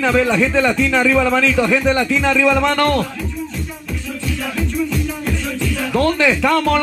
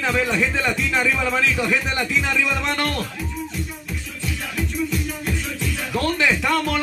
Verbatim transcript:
A ver, la gente latina, arriba la manito, gente latina, arriba la mano. ¿Dónde estamos?